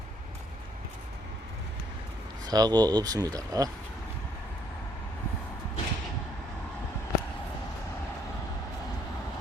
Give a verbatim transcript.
사고 없습니다.